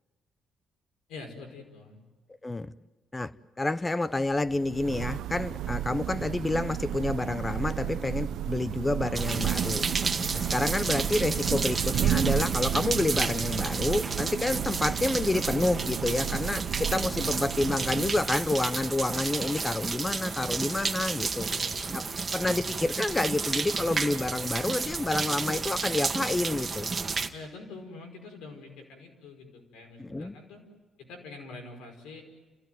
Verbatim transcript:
Iya, seperti itu. Mhm. Nah, sekarang saya mau tanya lagi nih gini ya, kan, eee, kamu kan tadi bilang masih punya barang lama tapi pengen beli juga barang yang baru. Nah, sekarang kan berarti resiko berikutnya adalah kalau kamu beli barang yang baru, nanti kan tempatnya menjadi penuh gitu ya, karena kita mesti mempertimbangkan juga kan ruangan-ruangannya ini taruh di mana taruh di mana gitu. Nah, pernah dipikirkan nggak gitu? Jadi kalau beli barang baru nanti yang barang lama itu akan diapain gitu? Ya tentu memang kita sudah memikirkan itu gitu, kayak Mhm. misalkan tuh kita pengen merenovasi